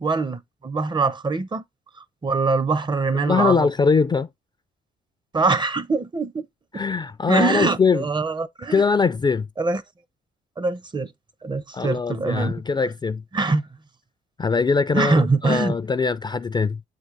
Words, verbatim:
ولا البحر اللي على الخريطة، ولا البحر الرمال البحر اللي على الأعظم؟ الخريطة. صح. اه انا كسبت. آه، كده انا كسبت. أنا خسرت. أنا خسرت. أنا خسرت خلاص يا بأمان. عم كده كسبت. هبقى اجي لك انا بقى مرة تانية بتحدي تاني.